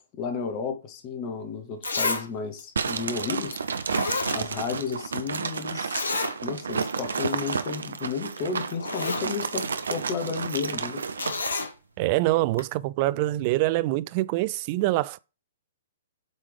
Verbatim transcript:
lá na Europa, assim, no, nos outros países mais desenvolvidos, as rádios, assim, nossa, eles tocam muito no mundo todo, principalmente a música popular brasileira, né? É, não, a música popular brasileira ela é muito reconhecida lá